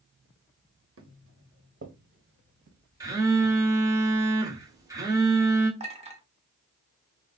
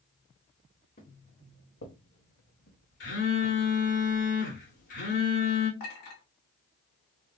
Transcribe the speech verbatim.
(no speech)